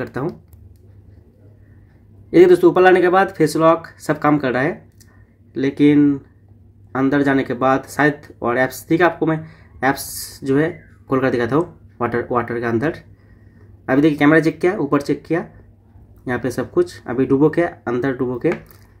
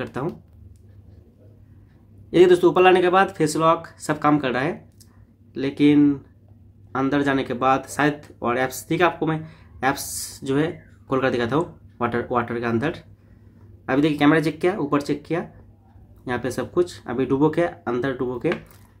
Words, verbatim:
करता हूँ। ये दोस्तों ऊपर लाने के बाद फेस लॉक सब काम कर रहा है, लेकिन अंदर जाने के बाद शायद और ऐप्स ठीक है, आपको मैं ऐप्स जो है खोल कर दिखाता हूँ वाटर वाटर के अंदर। अभी देखिए कैमरा चेक किया, ऊपर चेक किया, यहाँ पे सब कुछ अभी डूबो के अंदर डूबो के